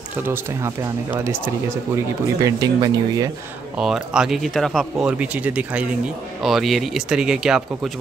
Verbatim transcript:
तो दोस्तों यहाँ पे आने के बाद इस तरीके से पूरी की पूरी पेंटिंग बनी हुई है और आगे की तरफ आपको और भी चीज़ें दिखाई देंगी। और ये इस तरीके के आपको कुछ